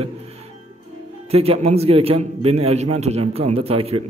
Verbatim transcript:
Tek yapmanız gereken beni Ercüment Hocam kanalında takip etmek.